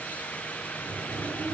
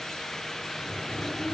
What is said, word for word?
(no speech)